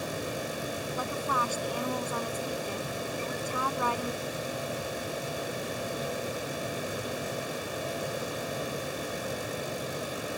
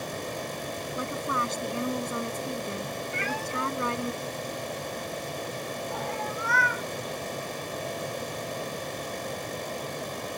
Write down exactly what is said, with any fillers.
Like a flash, the animal was on its feet again, with Tad riding.